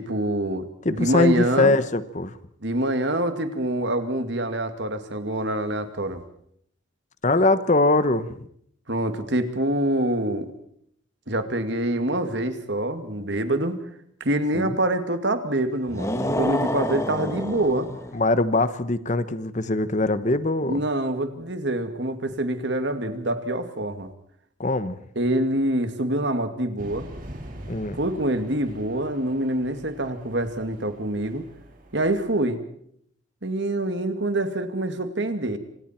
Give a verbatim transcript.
Tipo, Tipo, de saindo de manhã, festa, pô. de manhã ou tipo um- algum dia aleatório, assim, algum horário aleatório? Aleatório. Pronto, tipo, já peguei uma vez só, um bêbado, que ele nem Sim. aparentou estar bêbado, mano. Não vou mentir pra ver, ele tava de boa. Mas era o bafo de cana que tu percebeu que ele era bêbado? Não, vou te dizer, como eu percebi que ele era bêbado, da pior forma. Como? Ele subiu na moto de boa, Hum. fui com ele de boa, não me lembro nem se ele tava conversando e tal comigo, e aí fui. Indo, indo, quando ele foi, ele começou a pender.